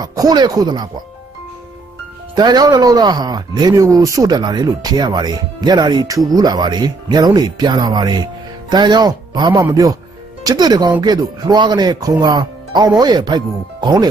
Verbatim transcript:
ခိုးလဲခိုးသလားကွာတန်ကြောင်းနှလုံးသားဟာလေမျိုးကိုစို့တက်လာတယ်လို့ထင်ရပါတယ်မျက်နှာတွေထူဘူးလာပါတယ်မျက်လုံးတွေပြာလာပါတယ်တန်ကြောင်းဘာမှမပြောจิตတဲ့ကောင်ကဲ့သို့လွှားကနေခုံကအောင်မောရဲ့ဘိုက်ကိုခေါင်းနဲ့